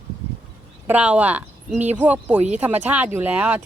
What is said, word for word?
เราอะมีพวกปุ๋ยธรรมชาติอยู่แล้ว